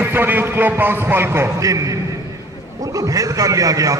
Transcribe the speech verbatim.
Youth club bounce ball को इन उनको भेद कर लिया गया।